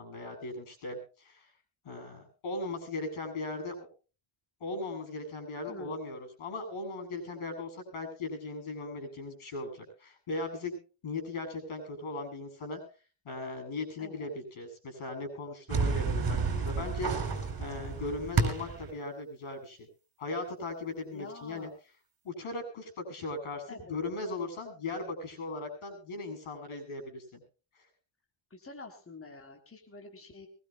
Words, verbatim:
veya diyelim işte e, olmaması gereken bir yerde olmamamız gereken bir yerde Hı. olamıyoruz. Ama olmamamız gereken bir yerde olsak belki geleceğimize yön vereceğimiz bir şey olacak. Veya bize niyeti gerçekten kötü olan bir insanı e, niyetini bilebileceğiz. Mesela ne konuştuğunu bilebileceğiz. Bence e, görünmez olmak da bir yerde güzel bir şey. Hayatı takip edebilmek ya. için yani uçarak kuş bakışı bakarsın. Evet. Görünmez olursan yer bakışı olaraktan yine insanları izleyebilirsin. Güzel aslında ya. Keşke böyle bir şey